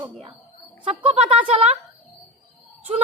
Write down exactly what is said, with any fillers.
हो गया, सबको पता चला।